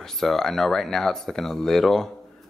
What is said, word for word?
So I know right now it's looking a little